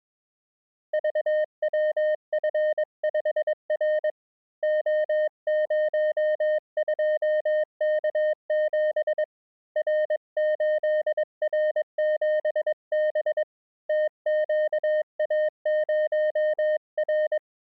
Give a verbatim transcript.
(no speech)